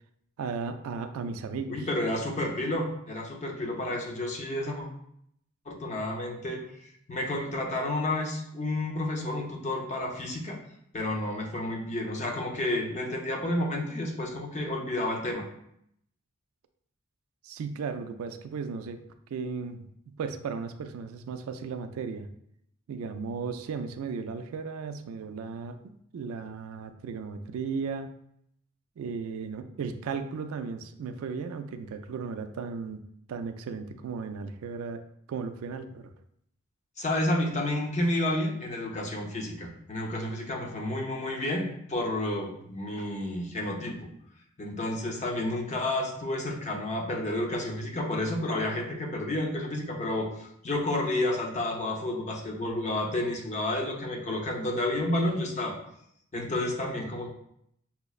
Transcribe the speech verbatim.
a, a, a mis Uy, amigos. pero era súper pilo, era súper pilo para eso. Yo sí, desafortunadamente, me contrataron una vez un profesor, un tutor para física, pero no me fue muy bien. O sea, como que le entendía por el momento y después como que olvidaba el tema. Sí, claro, lo que pasa es que, pues, no sé, que, pues, para unas personas es más fácil la materia. Digamos, sí, a mí se me dio el álgebra, se me dio la, la trigonometría, eh, no, el cálculo también s- me fue bien, aunque en cálculo no era tan, tan excelente como en álgebra, como lo fue en álgebra. Sabes, a mí también que me iba bien en educación física. En educación física me fue muy, muy, muy bien por uh, mi genotipo. Entonces también nunca estuve cercano a perder educación física por eso, pero había gente que perdía educación física, pero yo corría, saltaba, jugaba fútbol, básquetbol, jugaba tenis, jugaba de lo que me colocan. Donde había un balón, yo estaba. Entonces también como